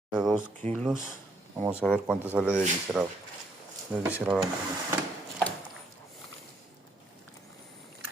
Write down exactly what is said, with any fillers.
De dos kilos. Vamos a ver cuánto sale de viscerado. De viscerado.